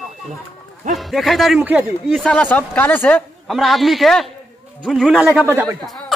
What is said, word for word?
देखे तारी मुखिया जी, ई साला सब काले से हमरा आदमी के झुनझुना लेखा बजाबै।